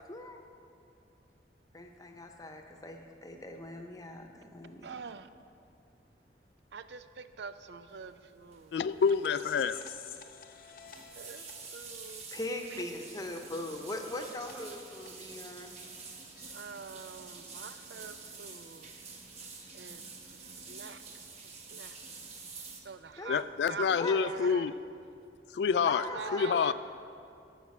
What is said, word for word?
Everything outside, because they, they, they wear me out. They wear me out. I just picked up some hood food. Just food that fast. Pig feet is hood food. What, what's your hood food, Dion? Um, my hood food is snack. Snack. So the that, that's not hood food. Sweetheart. Sweetheart.